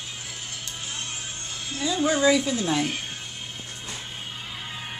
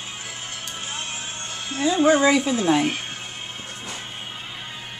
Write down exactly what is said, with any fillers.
And we're ready for the night.